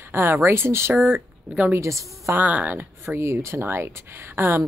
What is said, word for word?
Uh, racing shirt, going to be just fine for you tonight. Um,